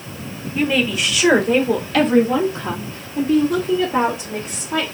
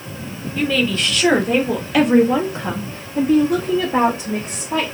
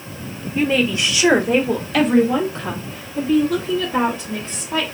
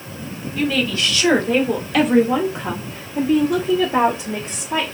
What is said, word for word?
You may be sure they will every one come, and be looking about to make spite